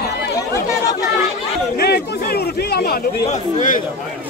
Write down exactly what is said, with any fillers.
Hey,